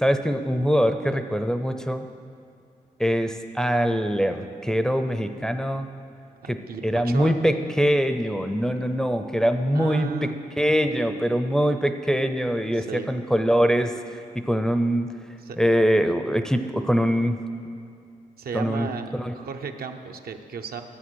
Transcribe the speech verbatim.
Sabes que un jugador que recuerdo mucho es al arquero mexicano que ¿El era muy Ochoa? pequeño, no, no, no, que era muy Ah, pequeño, pero muy pequeño y vestía con sí, colores y con un se, eh, equipo, con un, se con un, con llama un- Jorge Campos, que, que usaba